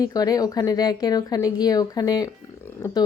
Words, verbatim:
কি করে ওখানে র্যাকের ওখানে গিয়ে ওখানে তো